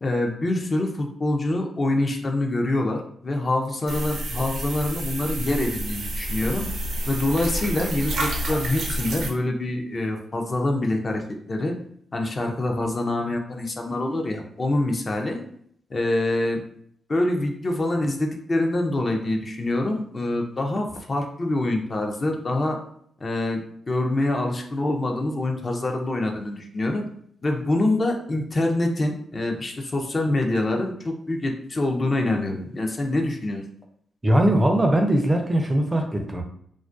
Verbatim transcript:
Eee, bir sürü futbolcunun oynayışlarını görüyorlar ve hafızalar hafızalarında bunların yer edindiğini düşünüyorum ve dolayısıyla yeni çocukların hepsinde böyle bir, eee, Fazla'nın Bilek hareketleri, hani şarkıda fazla name yapan insanlar olur ya, onun misali. Eee, böyle video falan izlediklerinden dolayı diye düşünüyorum. Eee, daha farklı bir oyun tarzı, daha eee, görmeye alışkın olmadığımız oyun tarzlarında oynadığını düşünüyorum. Ve bunun da internetin, e, işte sosyal medyaların çok büyük etkisi olduğuna inanıyorum. Yani sen ne düşünüyorsun? Yani valla ben de izlerken şunu fark ettim.